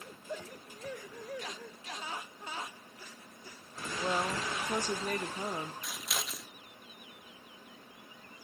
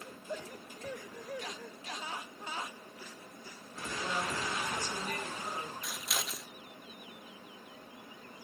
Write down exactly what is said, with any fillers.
Well, what's his native tongue?